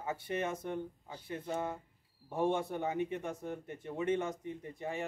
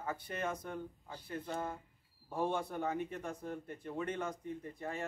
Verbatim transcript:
अक्षय असेल, अक्षयचा भाऊ असेल, अनिकेत असेल, त्याचे वडील असतील, त्याची आई